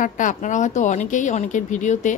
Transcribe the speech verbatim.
কালারটা আপনারা হয়তো অনেকেই অনেকের ভিডিওতে